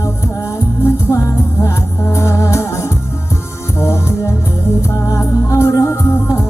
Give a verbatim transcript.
ขอเพื่อนเอ่ยปากเอารักมาฝาก